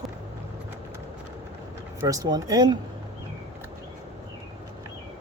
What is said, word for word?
First one in.